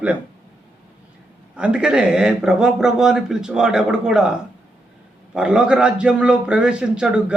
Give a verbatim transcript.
లేవు. అందుకనే ప్రభా ప్రభా అని పిలిచేవాడు ఎవడు కూడా పరలోక రాజ్యంలో ప్రవేశించడు.